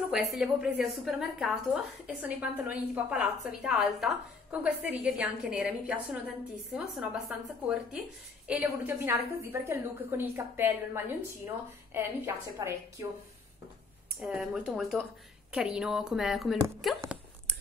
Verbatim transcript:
Questi li avevo presi al supermercato e sono i pantaloni tipo a palazzo a vita alta con queste righe bianche e nere, mi piacciono tantissimo, sono abbastanza corti e li ho voluti abbinare così perché il look con il cappello e il maglioncino eh, mi piace parecchio, eh, molto molto carino come, come look.